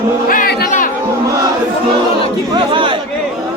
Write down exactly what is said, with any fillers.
কি ভাই